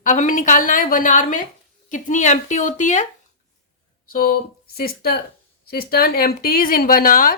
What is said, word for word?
अब हमें निकालना है वन आवर में कितनी एम्प्टी होती है। सो sister cistern empties in one hour